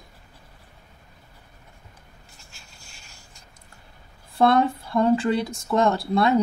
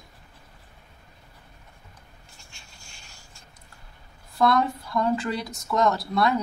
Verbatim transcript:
five hundred squared minus